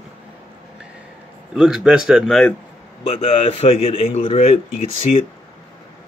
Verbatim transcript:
It looks best at night, but uh, if I get angled right, you can see it